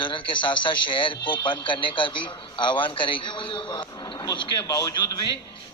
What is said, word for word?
आंदोलन के साथ साथ शहर को बंद करने का भी आह्वान करेगी। उसके बावजूद भी